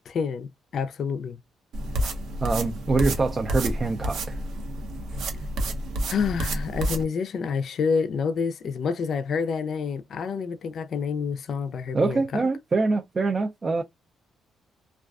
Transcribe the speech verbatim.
ten, absolutely. Um, what are your thoughts on Herbie Hancock? As a musician, I should know this. As much as I've heard that name, I don't even think I can name you a song by Herbie Okay, all Hancock. right, fair enough, fair enough. Uh,